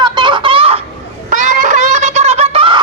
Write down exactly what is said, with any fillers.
Para sa aming karapatan!